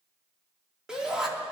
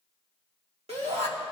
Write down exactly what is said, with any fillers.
(no speech)